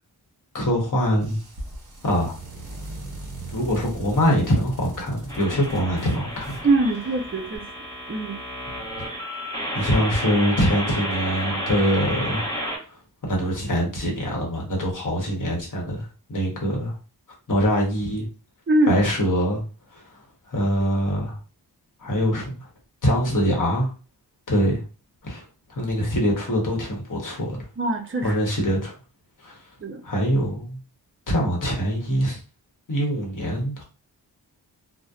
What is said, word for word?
科幻啊，如果说国漫也挺好看，有些国漫挺好看。嗯，确实确实，嗯。你像是前几年的，那都是前几年了嘛，那都好几年前的那个哪吒一、白嗯蛇，呃，还有什么姜子牙，对，他们那个系列出的都挺不错的，啊，确魔神实系列出，是的。还有再往前一一五年